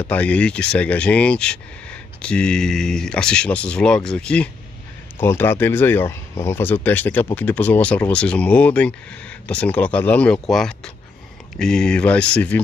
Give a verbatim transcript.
Tá aí que segue a gente, que assiste nossos vlogs aqui, contrata eles aí, ó. Nós vamos fazer o teste daqui a pouquinho, depois eu vou mostrar pra vocês o modem. Tá sendo colocado lá no meu quarto e vai servir